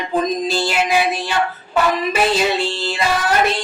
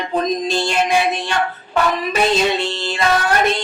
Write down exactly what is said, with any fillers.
புண்ணிய நதியம் பம்பையில் நீராடி